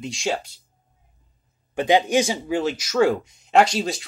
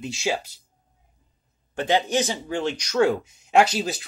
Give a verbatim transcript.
these ships. But that isn't really true. Actually, he was